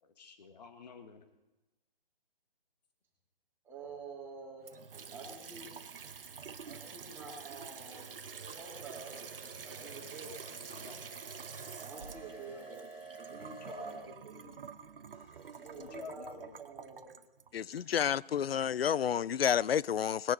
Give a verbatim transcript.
Oh, shit, I don't know that. Uh, I just keep, I keep my um, profile. I do it good. I don't see it. If you trying to put her in your wrong, you gotta make her wrong first.